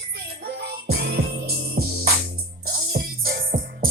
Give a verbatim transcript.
(no speech)